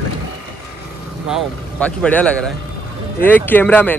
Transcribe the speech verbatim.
Wow, बाकी बढ़िया लग रहा है। एक कैमरा मैन